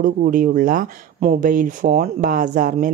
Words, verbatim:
കൂടിയുള്ള mobile phone Bazaar में